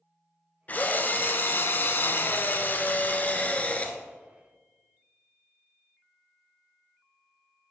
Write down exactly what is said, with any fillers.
(no speech)